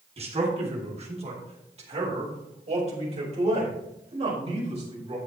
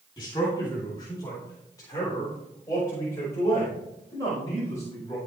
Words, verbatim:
Destructive emotions like terror ought to be kept away, and not needlessly brought